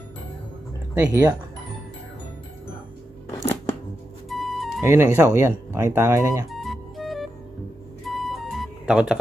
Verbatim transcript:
Nahihiya. Ayun ang isa, o yan. Makita kayo na niya. Takot sa